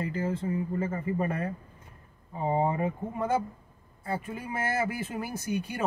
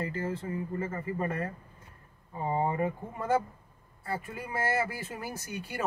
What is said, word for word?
है swimming pool है, काफ़ी बड़ा है और खूब मतलब एक्चुअली मैं अभी स्विमिंग सीख ही रहा हूँ।